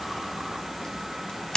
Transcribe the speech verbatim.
(no speech)